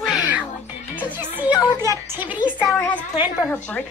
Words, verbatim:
Wow! Did you see all of the activities Sour has planned for her birthday?